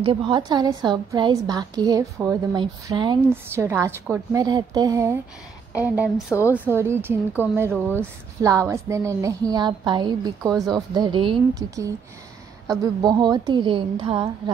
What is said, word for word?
मुझे बहुत सारे सरप्राइज़ बाकी है फॉर द माई फ्रेंड्स जो राजकोट में रहते हैं and I am so sorry जिनको मैं रोज़ फ्लावर्स देने नहीं आ पाई बिकॉज ऑफ द रेन, क्योंकि अभी बहुत ही रेन था।